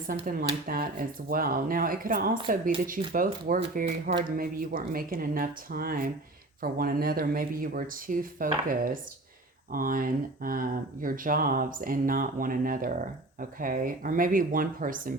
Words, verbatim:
something like that as well. Now, it could also be that you both worked very hard and maybe you weren't making enough time for one another. Maybe you were too focused on uh, your jobs and not one another, okay? Or maybe one person